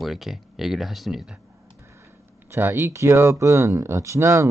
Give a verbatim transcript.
이렇게 얘기를 했습니다. 자, 이 기업은 지난